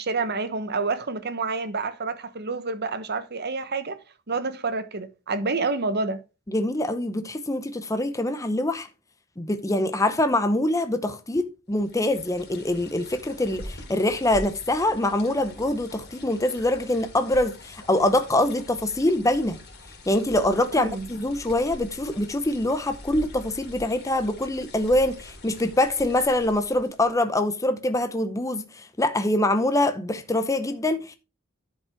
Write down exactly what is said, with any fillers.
الشارع معاهم او ادخل مكان معين بقى عارفه بتحف اللوفر بقى مش عارفه ايه اي حاجه ونقعد نتفرج كده عجباني قوي الموضوع ده. جميلة قوي، وبتحسي ان انت بتتفرجي كمان على اللوح ب... يعني عارفة معمولة بتخطيط ممتاز، يعني ال... ال... الفكرة ال... الرحلة نفسها معمولة بجهد وتخطيط ممتاز لدرجة ان ابرز او ادق قصدي التفاصيل باينة. يعني انت لو قربتي عملتي زوم شوية بتشوف بتشوفي اللوحة بكل التفاصيل بتاعتها بكل الالوان، مش بتبكسل مثلا لما الصورة بتقرب او الصورة بتبهت وتبوظ، لا هي معمولة باحترافية جدا.